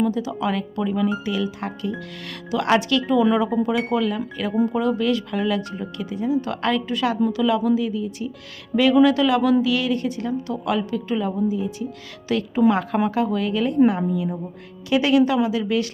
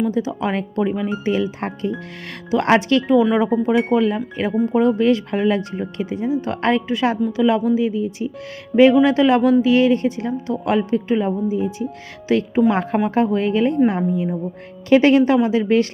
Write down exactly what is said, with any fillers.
মধ্যে তো অনেক পরিমাণে তেল থাকেই। তো আজকে একটু অন্যরকম করে করলাম, এরকম করেও বেশ ভালো লাগছিলো খেতে, জানেন তো। আর একটু স্বাদ মতো লবণ দিয়ে দিয়েছি, বেগুনে তো লবণ দিয়েই রেখেছিলাম, তো অল্প একটু লবণ দিয়েছি। তো একটু মাখা মাখা হয়ে গেলে নামিয়ে নেবো। খেতে কিন্তু আমাদের বেশ